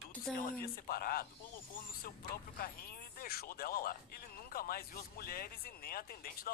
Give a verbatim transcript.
produtos que ela havia separado, colocou no seu próprio carrinho e deixou dela lá. Ele nunca mais viu as mulheres e nem a atendente da